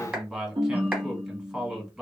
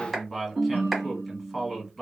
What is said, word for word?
by the Kent Cook and followed by